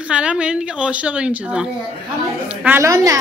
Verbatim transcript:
خرم یعنی دیگه عاشق این چیزا. الان نه.